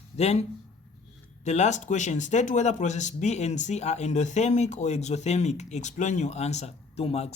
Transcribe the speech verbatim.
Then the last question, state whether process B and C are endothermic or exothermic. Explain your answer. Two marks.